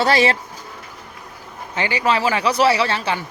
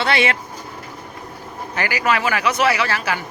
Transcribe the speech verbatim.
ถ้าเฮ็ดให้เด็กน้อยพวกนั้นเขาซอยเขาหยังกัน